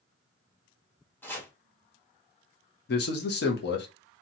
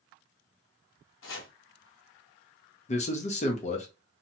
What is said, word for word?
This is the simplest.